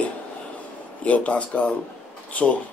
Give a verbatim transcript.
Eu tasca so